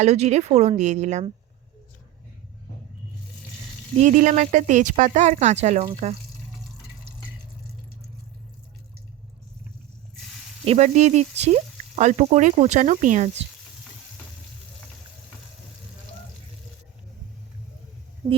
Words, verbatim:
কালো জিরে ফোড়ন দিয়ে দিলাম, দিয়ে দিলাম একটা তেজপাতা আর কাঁচা লঙ্কা। এবার দিয়ে দিচ্ছি অল্প করে কোচানো পেঁয়াজ,